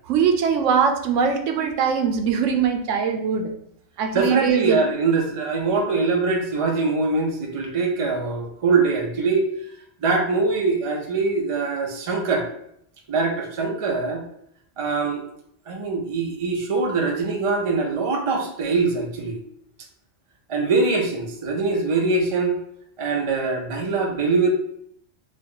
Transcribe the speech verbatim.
which I watched multiple times during my childhood. Actually, it Definitely, is. uh, in this, uh, I want to elaborate Shivaji movie means it will take a whole day. Actually, that movie actually the Shankar, director Shankar, um, I mean he, he showed the Rajinikanth in a lot of styles actually and variations. Rajini's variation and uh, dialogue delivery